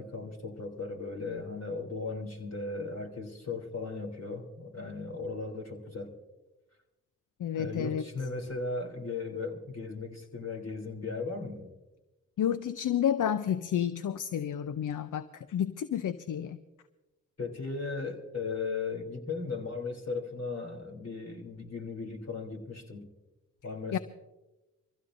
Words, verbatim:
kalmış toprakları böyle hani o doğanın içinde herkes surf falan yapıyor. Yani oralar da çok güzel. Evet, Ee, yurt içinde evet. mesela ge- gezmek istediğin veya gezdiğin bir yer var mı? Yurt içinde ben Fethiye'yi çok seviyorum ya. Bak, gittin mi Fethiye'ye? Fethiye'ye e, gitmedim de Marmaris tarafına bir, bir günlübirlik falan gitmiştim. Ya Marmaris